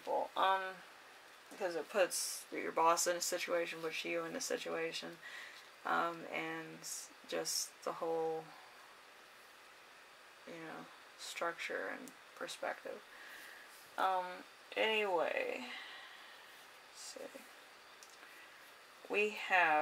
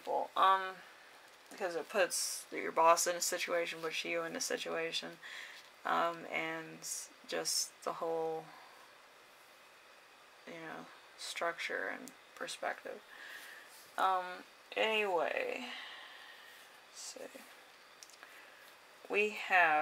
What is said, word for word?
Well, um, because it puts your boss in a situation, puts you in a situation, um, and just the whole, you know, structure and perspective. Um, anyway, let's see. We have